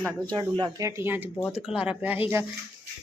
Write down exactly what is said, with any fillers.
ਲੱਗ ਝਾੜੂ ਲਾ ਕੇ ਹਟੀ ਅੱਜ ਬਹੁਤ ਖਲਾਰਾ ਪਿਆ ਸੀਗਾ